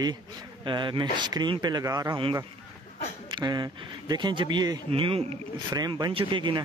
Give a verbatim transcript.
मैं स्क्रीन पे लगा रहा हूँगा। देखें जब ये न्यू फ्रेम बन चुकेगी ना